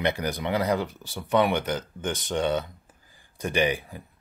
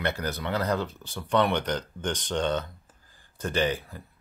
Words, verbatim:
mechanism. I'm going to have some fun with it this uh, today.